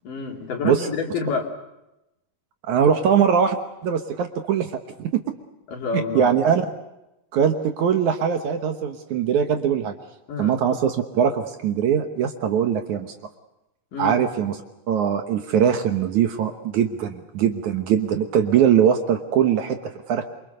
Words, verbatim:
إمم، أنت جرّبت بُص اسكندرية كتير بقى. أنا رُحتها مرّة واحدة بس كلت كل حاجة. ما شاء الله. يعني أنا كلت كل حاجة ساعتها أصلًا في إسكندرية، كلت كل حاجة. كان إمم. مطعم أصلًا اسمه البركة في إسكندرية، يا اسطى باقول لك إيه يا مصطفى، إمم. عارف يا مصطفى الفراخ النضيفة جدًا، جدًا، جدًا، التتبيلة اللي واصلة لكل حتّة في الفرخة